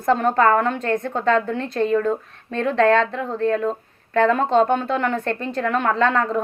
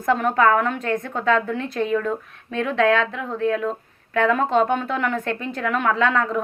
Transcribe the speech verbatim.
సమును పావనం చేసి కృతార్థుని చెయ్యుడు. మీరు దయాద్ర హృదయులు. ప్రథమ కోపంతో నన్ను శపించినను మరలా నా గృహ